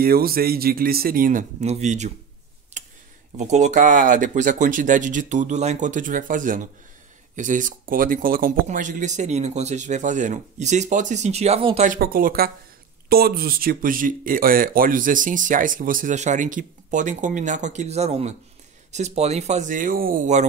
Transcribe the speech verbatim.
eu usei de glicerina no vídeo. Eu vou colocar depois a quantidade de tudo lá enquanto eu estiver fazendo. Vocês podem colocar um pouco mais de glicerina enquanto vocês estiver fazendo. E vocês podem se sentir à vontade para colocar todos os tipos de é, óleos essenciais que vocês acharem que podem combinar com aqueles aromas. Vocês podem fazer o aroma